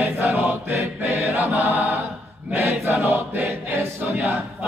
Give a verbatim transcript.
Mezzanotte per amare, mezzanotte e sognare.